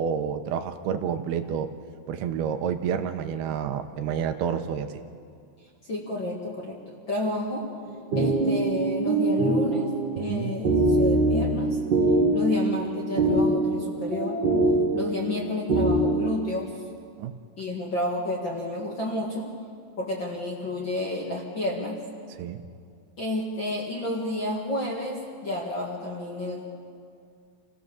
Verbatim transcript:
o trabajas cuerpo completo, por ejemplo, hoy piernas, mañana, mañana torso y así. Sí, correcto, correcto. Trabajo este, los días lunes, eh, ejercicio de piernas, los días martes ya trabajo tren superior, los días miércoles trabajo glúteos, ¿ah? Y es un trabajo que también me gusta mucho porque también incluye las piernas. Sí. Este, y los días jueves ya trabajo también el